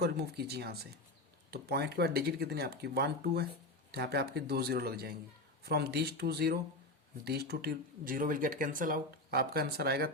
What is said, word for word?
को रिमूव कीजिए यहाँ से, तो पॉइंट के बाद डिजिट कितनी आपकी वन टू है, तो यहाँ पे आपके दो जीरो लग जाएंगी। From this to zero this to zero will get cancel out, आपका आंसर आएगा